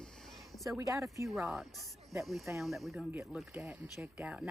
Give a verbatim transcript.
So we got a few rocks that we found that we're gonna get looked at and checked out.